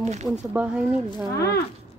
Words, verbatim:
move on sa bahay nila.